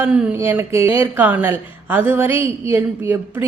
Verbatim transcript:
எனக்கு நேர்காணல், அதுவரை என் எப்படி